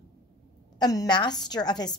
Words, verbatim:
a master of his